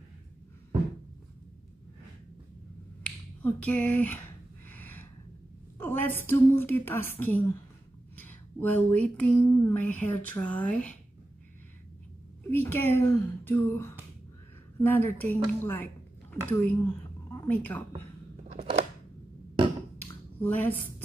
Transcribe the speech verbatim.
Okay, let's do multitasking. While waiting my hair dry, we can do another thing like doing makeup. Let's